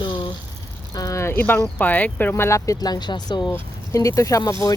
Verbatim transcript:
no, uh, ibang park pero malapit lang siya, so hindi to siya maboard